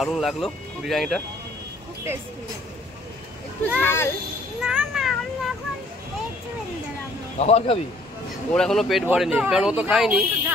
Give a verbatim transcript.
দারুণ লাগলো বিরিয়ানিটা, খুব টেস্টি, একটু ঝাল। না না আমি এখন একটু আবার খাবি, ওর এখনো পেট ভরেনি কারণ ও তো খায়নি।